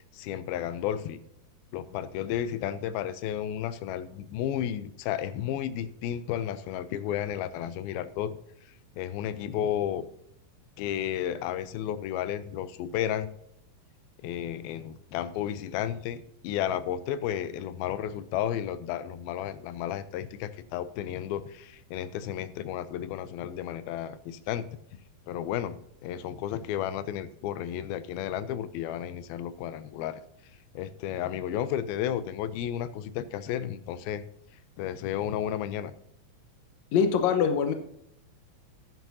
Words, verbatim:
siempre a Gandolfi. Los partidos de visitante parece un Nacional muy, o sea, es muy distinto al Nacional que juega en el Atanasio Girardot. Es un equipo que a veces los rivales lo superan eh, en campo visitante y a la postre, pues en los malos resultados y los, los malos, las malas estadísticas que está obteniendo en este semestre con Atlético Nacional de manera visitante. Pero bueno, eh, son cosas que van a tener que corregir de aquí en adelante porque ya van a iniciar los cuadrangulares. Este, amigo Jonfer, te dejo, tengo aquí unas cositas que hacer, entonces te deseo una buena mañana. Listo, Carlos, igualmente.